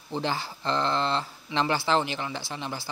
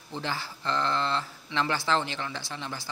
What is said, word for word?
udah uh, enam belas tahun ya kalau nggak salah enam belas tahun.